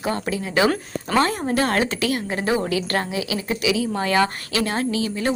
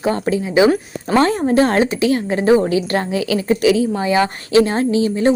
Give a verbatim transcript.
அப்படின்னதும் மாயா வந்து அழுத்துட்டு அங்கிருந்து ஓடிடுறாங்க. எனக்கு தெரியும் மாயா, ஏன்னா நீ மேல